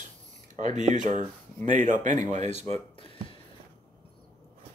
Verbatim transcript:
I B Us are made up anyways, but